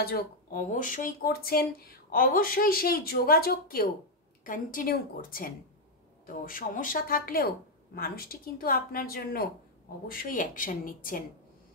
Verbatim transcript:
যোগাযোগ অবশ্যই করছেন, অবশ্যই সেই যোগাযোগকেও কন্টিনিউ করছেন। তো সমস্যা থাকলেও মানুষটি কিন্তু আপনার জন্য অবশ্যই অ্যাকশন নিচ্ছেন।